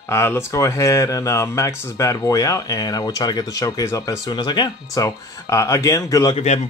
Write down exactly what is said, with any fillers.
Uh, let's go ahead and uh, max this bad boy out, and I will try to get the showcase up as soon as I can. So, uh, again, good luck if you haven't